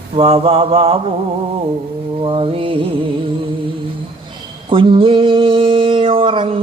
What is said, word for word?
വാവാ വാവോ വാവേ കുഞ്ഞേ ഉറങ്ങ